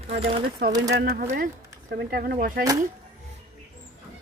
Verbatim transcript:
আজ আমাদের সয়াবিন রান্না হবে। সয়াবিনটা এখনো বসাইনি।